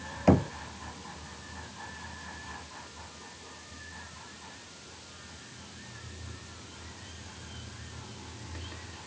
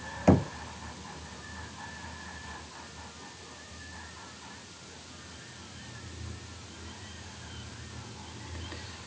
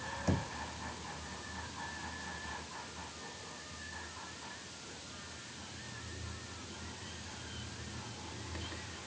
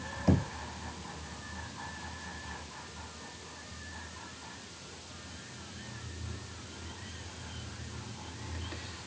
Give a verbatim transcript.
(no speech)